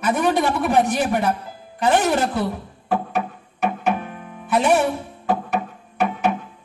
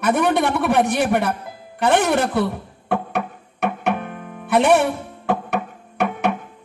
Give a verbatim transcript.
അതുകൊണ്ട് നമുക്ക് പരിചയപ്പെടാം. കഥ തുറക്കൂ. ഹലോ.